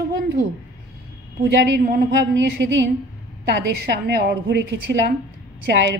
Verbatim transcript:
বন্ধু, পূজারীর মনোভাব নিয়ে সেদিন তাদের সামনে অর্ঘ্য রেখেছিলাম চায়ের